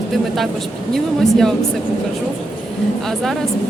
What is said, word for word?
Ми також піднімемось, я вам все покажу. А зараз